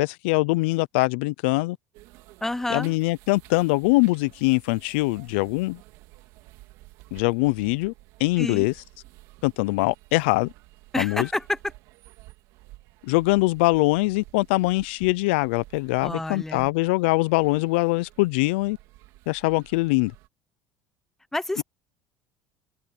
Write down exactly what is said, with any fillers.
Parece que é o domingo à tarde brincando, e a Aham. menininha cantando alguma musiquinha infantil de algum de algum vídeo, em Sim. inglês, cantando mal errado, a música jogando os balões enquanto a mãe enchia de água, ela pegava e Olha. cantava e jogava os balões, os balões explodiam e e achavam aquilo lindo. Mas isso